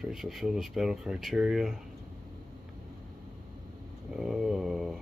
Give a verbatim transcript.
Trades fulfill this battle criteria. Oh.